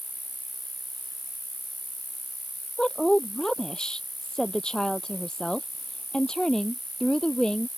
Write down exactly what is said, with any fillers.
"What old rubbish!" said the child to herself, and turning, threw the ring